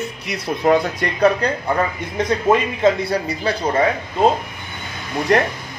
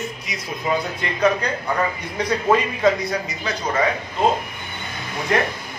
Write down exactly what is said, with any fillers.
चीज़ को थोड़ा सा चेक करके अगर इसमें से कोई भी कंडीशन मिसमैच हो रहा है तो मुझे